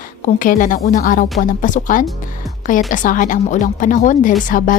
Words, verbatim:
kung kailan ang unang araw po ng pasukan, kaya't asahan ang maulang panahon dahil sa